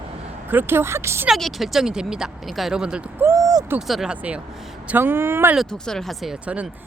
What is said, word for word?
그렇게 확실하게 결정이 됩니다. 그러니까 여러분들도 꼭 독서를 하세요. 정말로 독서를 하세요. 저는